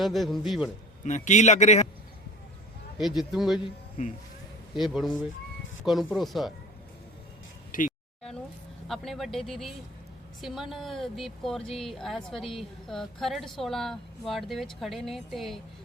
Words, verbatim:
ਦੇ ਹੁੰਦੀ ਬਣੇ। ਕੀ ਲੱਗ ਰਿਹਾ ਇਹ ਜਿੱਤੂਗੇ ਜੀ, ਇਹ ਬਣੂਗੇ, ਲੋਕਾਂ ਨੂੰ ਭਰੋਸਾ ਹੈ। ਠੀਕ ਨੂੰ ਆਪਣੇ ਵੱਡੇ ਦੀਦੀ ਸਿਮਨਦੀਪ ਕੌਰ ਜੀ ਇਸ ਵਾਰੀ ਖਰੜ ਸੋਲਾਂ ਵਾਰਡ ਦੇ ਵਿੱਚ ਖੜੇ ਨੇ ਤੇ